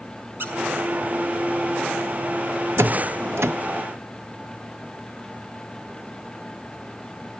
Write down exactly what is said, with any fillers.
(no speech)